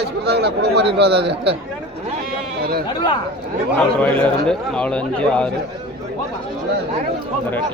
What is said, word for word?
நாலு ரூபாயிலிருந்து நாலு அஞ்சு ஆறு